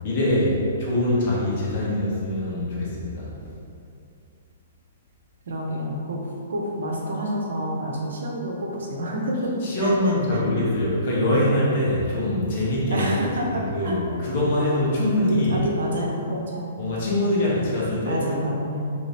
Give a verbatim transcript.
미래에 좋은 자기 재산이 되었으면 좋겠습니다. 그러게요. 꼭 꼭 마스터하셔서 나중에 시험도 꼭 보세요. 시험은 잘 모르겠어요. 그러니까 여행할 때 좀 재밌게 했으면 좋겠어요. 그 그것만 해도 충분히 아니 맞아요. 맞아요. 뭔가 친구들이랑 같이 갔을 때 맞아요. 네.